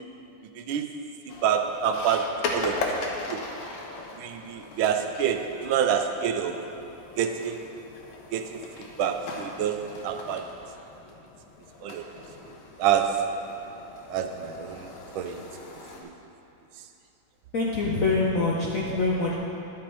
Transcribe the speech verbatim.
We believe sit back and pass all of it. So we, we, we are scared. Humans are scared of getting getting feedback, so it doesn't hamper it. It's, it's all of it. So that's that's my own point. Thank you very much. Thank you very much.